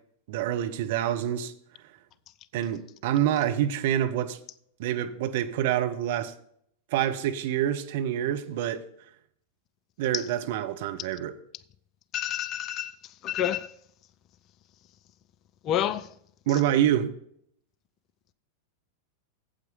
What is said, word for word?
the early two thousands. And I'm not a huge fan of what's they've what they've put out over the last five, six years, ten years, but they're that's my all-time favorite. Okay. Well, what about you?